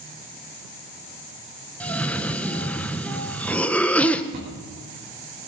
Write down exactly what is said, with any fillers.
(no speech)